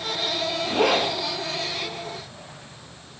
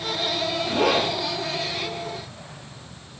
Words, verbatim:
(no speech)